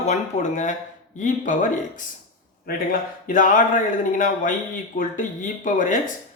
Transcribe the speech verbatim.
One போடுங்க, e power X ரைட்டுங்களா. இதை ஆர்டராக எழுதுனீங்கன்னா y equal to e power X